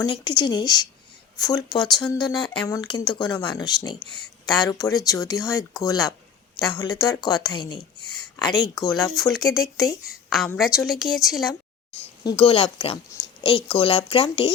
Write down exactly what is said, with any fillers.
এমন একটি জিনিস ফুল পছন্দ না এমন কিন্তু কোনো মানুষ নেই। তার উপরে যদি হয় গোলাপ, তাহলে তো আর কথাই নেই। আর এই গোলাপ ফুলকে দেখতেই আমরা চলে গিয়েছিলাম গোলাপ গ্রাম। এই গোলাপ গ্রামটি